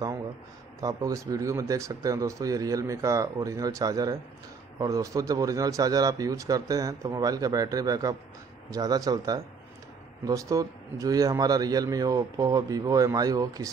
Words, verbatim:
बताऊँगा। तो आप लोग इस वीडियो में देख सकते हैं दोस्तों, ये रियलमी का ओरिजिनल चार्जर है। और दोस्तों जब ओरिजिनल चार्जर आप यूज करते हैं तो मोबाइल का बैटरी बैकअप ज़्यादा चलता है। दोस्तों जो ये हमारा रियलमी हो, ओप्पो हो, वीवो, एम आई हो, किसी